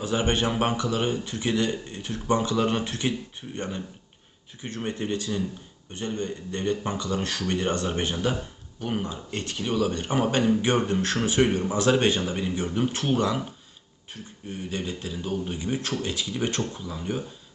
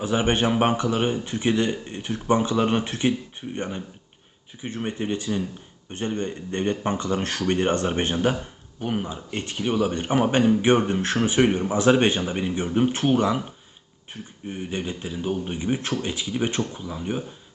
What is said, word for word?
Azerbaycan bankaları Türkiye'de Türk bankalarına Türkiye yani Türkiye Cumhuriyeti Devleti'nin özel ve devlet bankalarının şubeleri Azerbaycan'da, bunlar etkili olabilir. Ama benim gördüğüm, şunu söylüyorum, Azerbaycan'da benim gördüğüm Turan Türk devletlerinde olduğu gibi çok etkili ve çok kullanılıyor.